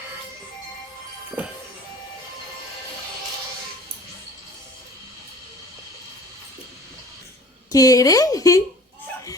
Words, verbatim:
কে রে?